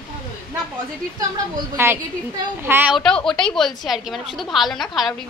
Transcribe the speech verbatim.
না পজিটিভ তো আমরা বলবো, নেগেটিভটাও হ্যাঁ ওটাও ওটাই বলছি আর কি, মানে শুধু ভালো না খারাপ রিভিউ